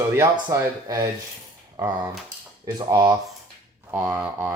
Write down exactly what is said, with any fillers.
So the outside edge um, is off on, on